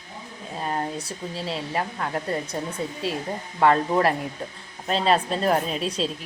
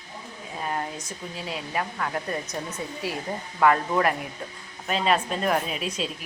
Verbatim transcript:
യേശുക്കുഞ്ഞിനെ എല്ലാം അകത്ത് വെച്ചൊന്ന് സെറ്റ് ചെയ്ത് ബൾബൂടെ അങ്ങ് ഇട്ടു. അപ്പോൾ എൻ്റെ ഹസ്ബൻഡ് പറഞ്ഞു, എടി ശരിക്കും